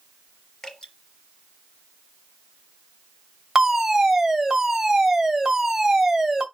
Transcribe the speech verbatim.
(no speech)